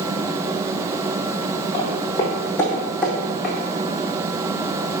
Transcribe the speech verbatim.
(no speech)